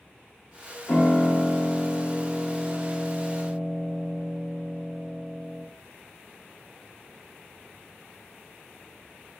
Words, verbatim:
(no speech)